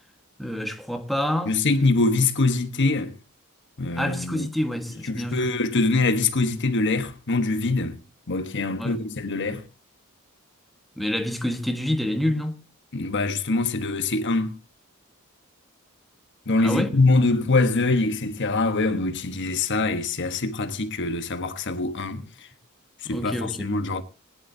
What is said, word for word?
Euh, je crois Je pas. sais que niveau viscosité, Ah, euh, viscosité, ouais, c'est je, c'est je bien vu. peux je te donner la viscosité de l'air, non du vide, bon, qui est un peu Ouais. comme celle de l'air. Mais la viscosité du vide, elle est nulle, non? Bah justement, c'est de c'est un. Dans Ah les ouais? équipements de poids-œil, et cetera, ouais, on doit utiliser ça et c'est assez pratique euh, de savoir que ça vaut un. C'est Ok, pas ok. forcément le genre